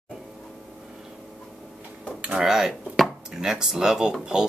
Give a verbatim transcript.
Alright, next level pulse.